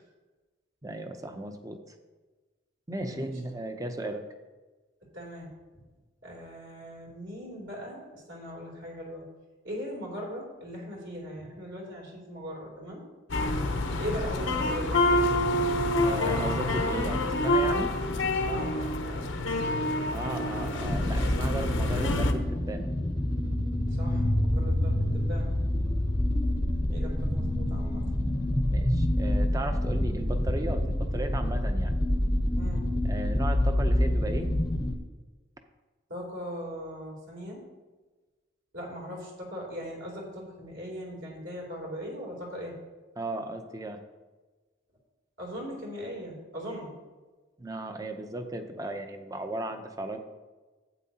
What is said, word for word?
ايوه صح مظبوط. ماشي، ماشي. آه، كده سؤالك. تمام. آه مين بقى، استنى اقول لك حاجه حلوه أوي. ايه هي المجره اللي احنا فيها؟ يعني احنا دلوقتي عايشين في مجره، تمام. ايه بقى هي المجره دي؟ آه، قصدك ال- اسمها يعني؟ اه. اه اه اه لا، اسمها برضه مجرة درب التبانة. صح، مجره درب التبانه. اجابتك مظبوطه عامه. ماشي. آه، تعرف تقول لي البطاريات البطاريات عامة يعني، مم. آه، نوع الطاقة اللي فيها بيبقى ايه؟ طاقه ثانيه. لا معرفش، طاقه يعني قصدك طاقه كيميائيه ميكانيكيه كهربائيه ولا طاقه ايه؟ اه قصدي كده. اظن كيميائيه، اظن. اه هي بالظبط، هي بتبقى يعني بيبقى عبارة عن تفاعلات